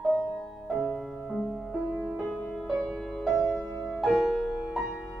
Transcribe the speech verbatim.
(no speech)